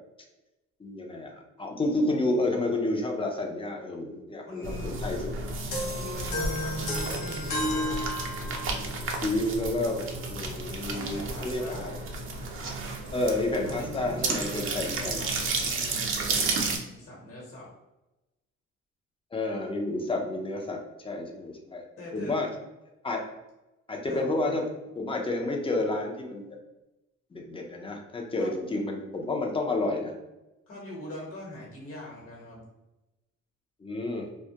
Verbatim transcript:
ยังไงอ่ะอ๋อคุณคุณคุณยูเออทำไมคุณยูชอบลาซานญ่าเอออยากมันต้องเป็นไทยสุดแล้วก็อันนี้เออนี่เป็นพาสต้าที่มันเป็นไข่แข็งสับเนื้อสับเออมีหมูสับมีเนื้อสับใช่ใช่ใช่ผมว่าอาจอาจจะเป็นเพราะว่าถ้าผมอาจจะไม่เจอร้านที่มันเด็ดๆนะถ้าเจอจริงๆมันผมว่ามันต้องอร่อยนะข้าวอยู่อุดรก็หากินยากเหมือนกันครับอืม